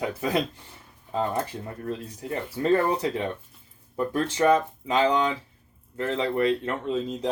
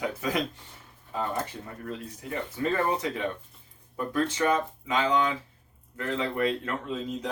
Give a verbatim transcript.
type thing. Um, actually, it might be really easy to take out. So maybe I will take it out. But bootstrap, nylon, very lightweight. You don't really need that.